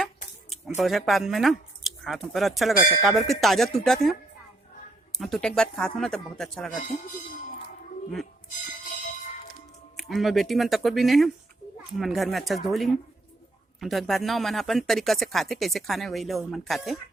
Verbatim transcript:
पान में ना खात हूँ पर अच्छा लगा था। काबर के ताज़ा टूटा थे, टूटे के बाद खात हूँ ना तब बहुत अच्छा लगा था। मैं बेटी मन तक भी नहीं है, मन घर में अच्छा से धो ली तो एक बार ना मन अपन तरीका से खाते, कैसे खाने वही लोग मन खाते।